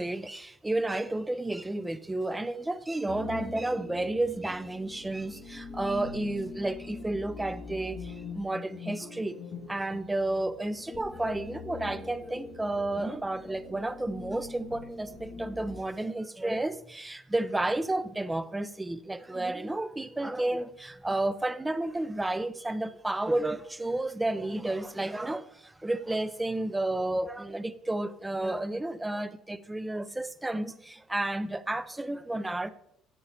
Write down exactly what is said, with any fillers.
said, even I totally agree with you. And in fact, you know that there are various dimensions. Uh, you, like if you look at the modern history, and uh, instead of I, you know what I can think uh, about, like one of the most important aspect of the modern history is the rise of democracy, like where you know people gained uh, fundamental rights and the power to choose their leaders, like you know replacing uh, dictator, uh, you know, uh, dictatorial systems and absolute monarch.